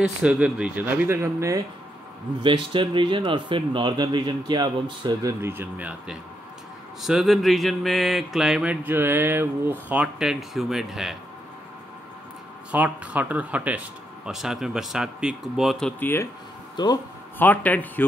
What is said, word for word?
Southern reason, अभी तक हमने वेस्टर्न रीजन और फिर नॉर्दर्न रीजन किया, अब हम सदर्न रीजन में आते हैं। सदर्न रीजन में क्लाइमेट जो है वो हॉट एंड ह्यूमिड है, हॉट हॉटर हॉटेस्ट, और साथ में बरसात भी बहुत होती है, तो हॉट एंड ह्यूमिड